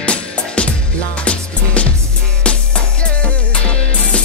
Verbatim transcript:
lines between us.